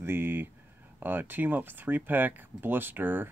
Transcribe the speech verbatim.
the uh, Team Up three pack blister